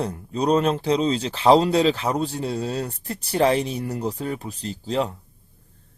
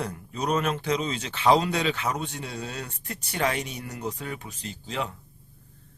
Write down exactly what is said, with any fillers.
이런 형태로 이제 가운데를 가로지는 스티치 라인이 있는 것을 볼 수 있고요.